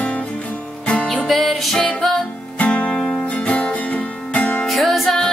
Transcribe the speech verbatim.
You better shape up.